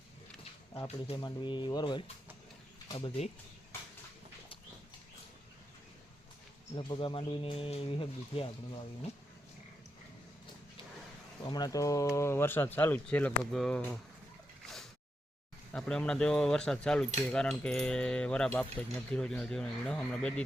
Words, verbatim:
આપણી છે માંડવી ઓરવેલ આ બધી લગભગ આ માંડવીની વિહગી થયા આપણે વાવીને હમણાં તો વરસાદ ચાલુ જ છે લગભગ આપણે હમણાં તો વરસાદ ચાલુ જ છે કારણ કે વરાપ આપતો જ નથી રોજનો જીવનો હમણાં બે